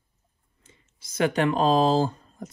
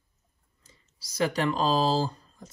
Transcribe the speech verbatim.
set them all, let's